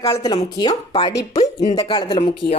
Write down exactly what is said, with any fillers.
காலத்தில் முக்கியம், படிப்பு இந்த காலத்தில் முக்கியம்.